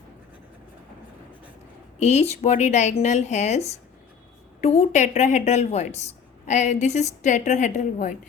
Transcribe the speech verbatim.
Each body diagonal has two tetrahedral voids. Uh, this is tetrahedral void.